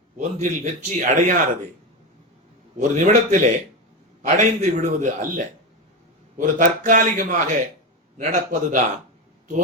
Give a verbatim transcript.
ஒன்றில் வெற்றி அடையாததே. ஒரு நிமிடத்திலே அடைந்து விடுவது அல்ல, ஒரு தற்காலிகமாக நடப்பதுதான்